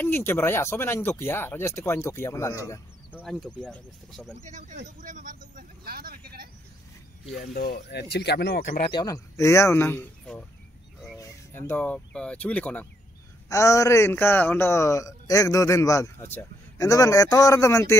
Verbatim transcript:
anjing kamera ya soben anjing to kiya rajeste ko anjing to kiya man dalchiga anjing to kiya rajeste ko soben iya endo chil kameno kamera ti aunang iya unang oh endo chuli konang अरे इनका एक दो दिन बाद अच्छा इन तो बन एतवार तो बनती